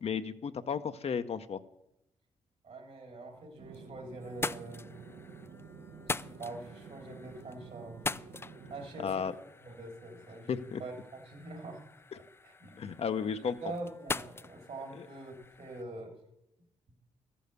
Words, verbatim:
Mais du coup, t'as pas encore fait ton choix. Ouais, mais en fait, je vais choisir. Euh, je sais pas, je vais choisir d'être un chat. Un chien, c'est Ah, ça, ça, je peux pas être un chien. ah oui, oui, je comprends. Ça, bon, elles sont un peu très. Euh,